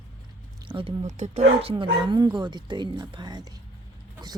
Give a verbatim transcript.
어디 뭐 또 떨어진 거 남은 거 어디 또 있나 봐야 돼. 구석